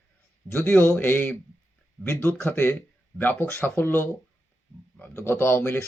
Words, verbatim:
যদিও এই বিদ্যুৎ খাতে ব্যাপক সাফল্য গত আওয়ামী লীগ